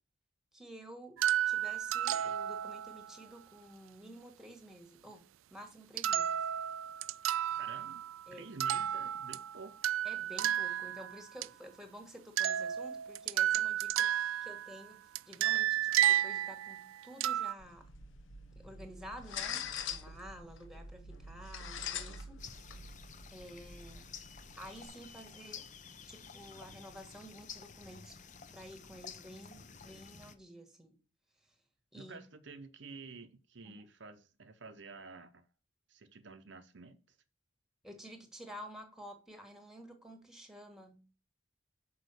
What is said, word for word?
que eu tivesse o documento emitido com mínimo três meses, ou máximo três meses. Caramba, é. três meses é bem pouco. É bem pouco, então por isso que eu, foi bom que você tocou nesse assunto, porque essa é uma dica que eu tenho de realmente, tipo, depois de estar com tudo já organizado, né, mala, lugar pra ficar, tudo isso, é, aí sim fazer, tipo, a renovação de muitos documentos pra ir com eles bem, bem ao dia, assim. No e... caso, tu teve que, que faz, refazer a certidão de nascimento? Eu tive que tirar uma cópia, ai, não lembro como que chama.